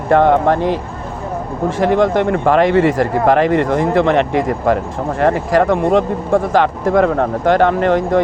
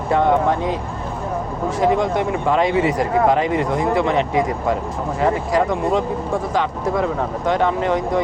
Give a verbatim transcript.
এটা মানে পুলিশালি বলতে মানে বাড়াই বেরিয়েছে আর কি, বাড়াই বেরিয়েছে ওই তো মানে আটকে যেতে পারেন সমস্যা। খেলা তো মুরব্বী তো আটতে পারবে না, তো আপনি ওই